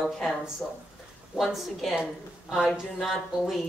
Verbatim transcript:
council. Once again, I do not believe